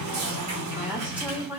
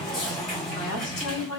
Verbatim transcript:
I have to tell you my